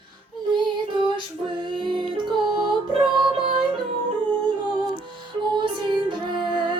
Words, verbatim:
Літо швидко промайнуло, осінь